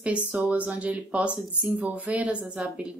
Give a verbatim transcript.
pessoas onde ele possa desenvolver as habilidades